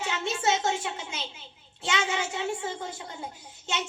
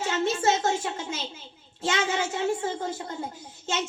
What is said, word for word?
आम्ही सोय करू शकत नाही, या आधाराची आम्ही सोय करू शकत नाही.